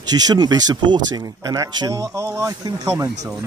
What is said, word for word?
She shouldn't be supporting an action. All, all I can comment on